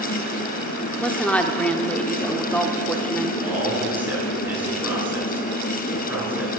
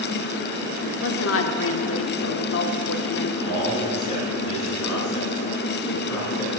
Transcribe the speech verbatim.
Listen, I had a grand lady, so it was all fortunate.